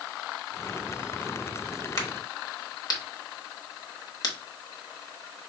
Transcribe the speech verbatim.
(no speech)